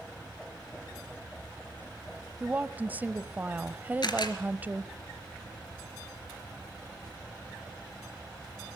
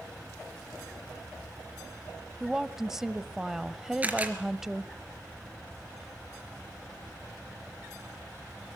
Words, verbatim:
We walked in single file, headed by the hunter.